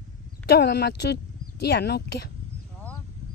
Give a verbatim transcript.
cho nó mà chú chỉ ăn nó kia